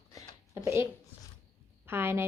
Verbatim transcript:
แล้วไปเอ็กภายใน